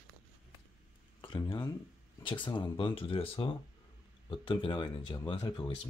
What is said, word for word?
그러면 책상을 한번 두드려서 어떤 변화가 있는지 한번 살펴보겠습니다.